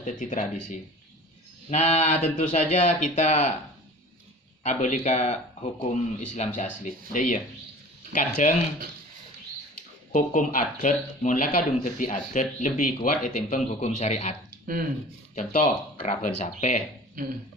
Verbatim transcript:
jadi tradisi. Nah, tentu saja kita abalika hukum Islam asli. Iya. Kadang hukum adat mulai kadung dadi adat lebih kuat ketimbang hukum syariat. Hmm. Contoh keraban sapeh. Hmm.